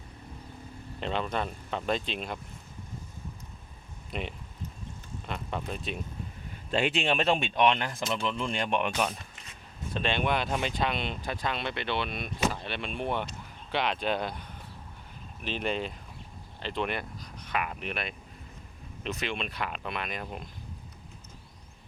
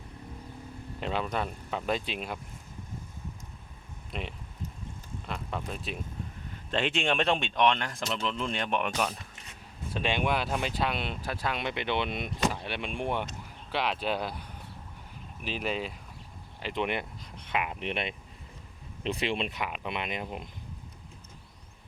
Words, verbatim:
เห็นไหมครับทุกท่านปรับได้จริงครับนี่อ่ะปรับได้จริงแต่ที่จริงอะไม่ต้องบิดออนนะสำหรับรถรุ่นนี้บอกไว้ก่อนแสดงว่าถ้าไม่ช่างถ้าช่างไม่ไปโดนสายอะไรมันมั่วก็อาจจะดีเลย์ไอตัวนี้ขาดหรืออะไรหรือฟิลมันขาดประมาณนี้ครับผม